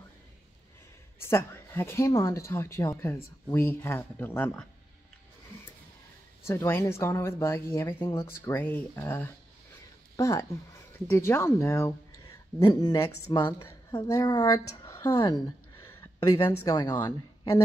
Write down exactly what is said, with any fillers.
So I came on to talk to y'all because we have a dilemma. So Dwayne has gone over the buggy. Everything looks great. Uh, but did y'all know that next month there are a ton of events going on?